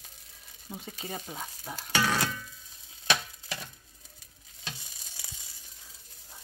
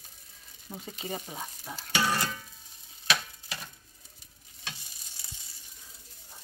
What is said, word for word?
no se quiere aplastar.